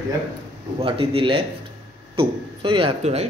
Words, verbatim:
Yep. What is the left? two. So you have to write